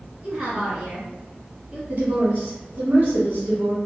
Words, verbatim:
You have our ear. The divorce, the merciless divorce.